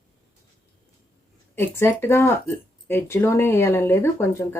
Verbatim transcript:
ఎగ్జాక్ట్గా ఎడ్జ్లోనే వేయాలని లేదు, కొంచెం